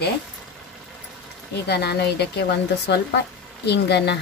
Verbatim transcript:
ಈಗ ನಾನು ಇದಕ್ಕೆ ಒಂದು ಸ್ವಲ್ಪ ಇಂಗನ್ನು